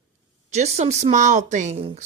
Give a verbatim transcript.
Just some small things.